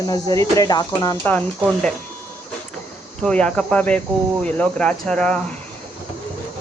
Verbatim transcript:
ಝರಿ thread ಹಾಕೋಣ ಅಂತ ಅಂದ್ಕೊಂಡೆ. ಸೊ ಯಾಕಪ್ಪ ಬೇಕು, ಎಲ್ಲೋ ಗ್ರಾಚಾರ